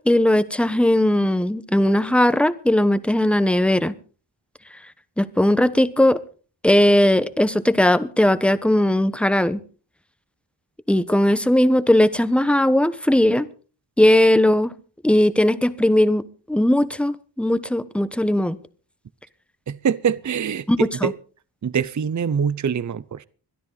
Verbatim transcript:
y lo echas en, en una jarra y lo metes en la nevera. Después un ratico, eh, eso te queda, te va a quedar como un jarabe. Y con eso mismo tú le echas más agua fría, hielo y tienes que exprimir mucho, mucho, mucho limón. Mucho. De- define mucho limón, por.